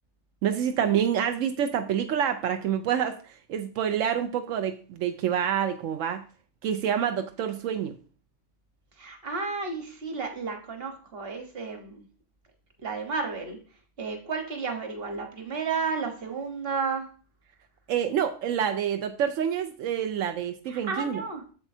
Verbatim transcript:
No sé si también has visto esta película para que me puedas spoilear un poco de, de qué va, de cómo va, que se llama Doctor Sueño. Ay, sí, la, la conozco, es em, la de Marvel. Eh, ¿cuál querías ver igual? ¿La primera? ¿La segunda? Eh, no, la de Doctor Sueño es eh, la de Stephen Ah, King. no.